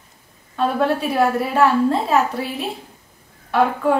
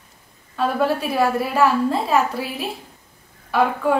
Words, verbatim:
അതുപോലെ തിരുവാതിരയുടെ അന്ന് രാത്രിയിൽ ഉറക്കം